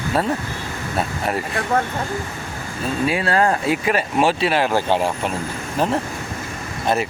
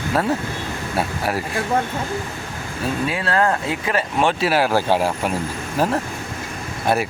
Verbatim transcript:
నన్ను అది నేనా ఇక్కడే మోతీనగర్ కాడ పని ఉంది నన్ను అరే